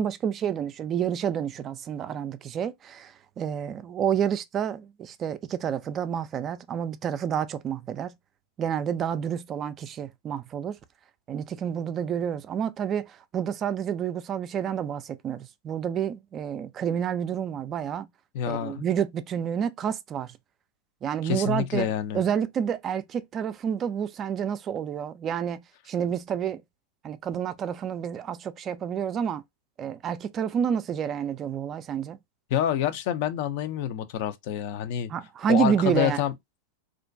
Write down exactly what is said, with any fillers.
başka bir şeye dönüşür. Bir yarışa dönüşür aslında arandaki şey. Ee, o yarışta işte iki tarafı da mahveder ama bir tarafı daha çok mahveder. Genelde daha dürüst olan kişi mahvolur. E, nitekim burada da görüyoruz. Ama tabii burada sadece duygusal bir şeyden de bahsetmiyoruz. Burada bir e, kriminal bir durum var. Bayağı e, Ya vücut bütünlüğüne kast var. Yani bu kesinlikle radde yani. özellikle de erkek tarafında bu sence nasıl oluyor? Yani şimdi biz tabii hani kadınlar tarafını biz az çok şey yapabiliyoruz ama e, erkek tarafında nasıl cereyan ediyor bu olay sence? Ya gerçekten ben de anlayamıyorum o tarafta ya. Hani Ha- o hangi arkada güdüyle yani? yatan